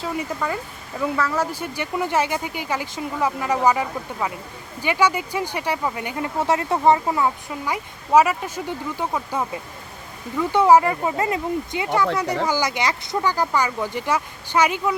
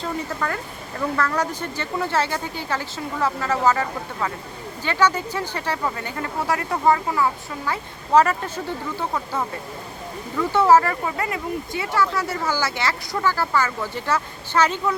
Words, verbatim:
সেও নিতে পারেন এবং বাংলাদেশের যে কোনো জায়গা থেকে এই কালেকশনগুলো আপনারা অর্ডার করতে পারেন। যেটা দেখছেন সেটাই পাবেন, এখানে প্রতারিত হওয়ার কোনো অপশন নাই। অর্ডারটা শুধু দ্রুত করতে হবে, দ্রুত অর্ডার করবেন এবং যেটা আপনাদের ভালো লাগে একশো টাকা পার গজ, যেটা শাড়ি করলে